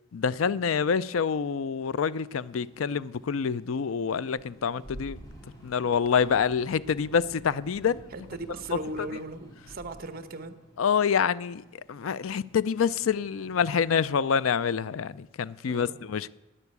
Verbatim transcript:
دخلنا يا باشا، والراجل كان بيتكلم بكل هدوء وقال لك انتوا عملتوا دي. قلنا له والله بقى الحتة دي بس تحديدا، الحته دي بس، لو البسيطة لو دي. لو, لو سبع ترمات كمان. اه يعني الحتة دي بس اللي ملحقناش والله نعملها، يعني كان في بس مشكلة.